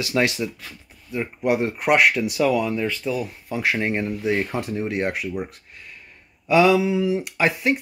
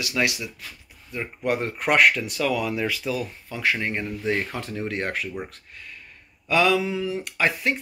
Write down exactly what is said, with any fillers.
It's nice that they're, while they're crushed and so on, they're still functioning and the continuity actually works. Um, I think